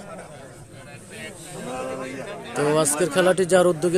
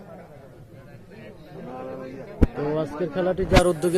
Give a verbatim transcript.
তো আজকের খেলাটি যার উদ্যোগে